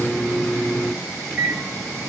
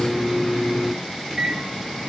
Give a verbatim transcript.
(no speech)